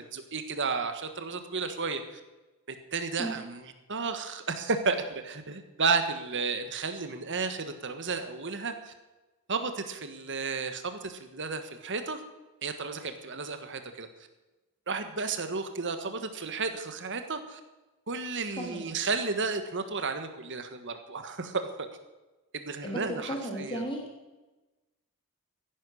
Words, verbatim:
بتزقيه كده عشان الترابيزة طويلة شوية، التاني ده إمم. قام طاخ بعت ال الخَل من آخر الترابيزة لأولها، خبطت في ال خبطت في البتاع ده في الحيطة، هي الترابيزة كانت بتبقى لازقة في الحيطة كده، راحت بقى صاروخ كده خبطت في الحيط في الحيطة، كل تمام. الخَل ده اتنطور علينا كلنا إحنا الأربعة بس اتغرقنا بجد يعني؟ حرفيًا.